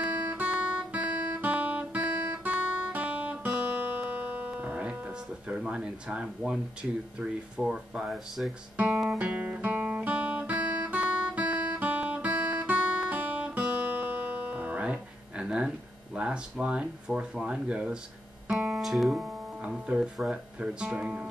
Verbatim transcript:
Alright, that's the third line in time. One, two, three, four, five, six. Alright, and then last line, fourth line goes two on the third fret, third string.